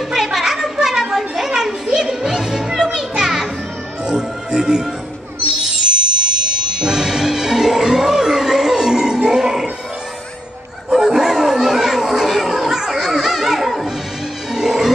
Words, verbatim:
¿Preparados para volver a lucir mis plumitas? Concedido.